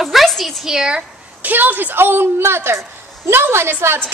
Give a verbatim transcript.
Orestes here killed his own mother. No one is allowed to